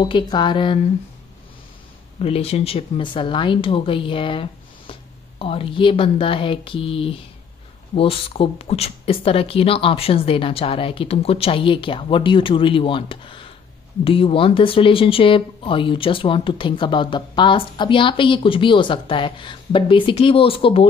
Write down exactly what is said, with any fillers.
के कारण relationship misaligned हो गई है और ये बंदा है कि वो उसको कुछ इस तरह की ना ऑप्शंस देना चाह रहा है कि तुमको चाहिए क्या, what do you to really want, do you want this relationship और you just want to think about the past. अब यहाँ पे ये कुछ भी हो सकता है, बट बेसिकली वो उसको बोल